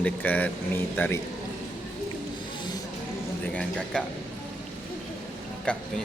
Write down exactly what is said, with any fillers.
dekat ni tarik dengan kakak. Kakak tunjuk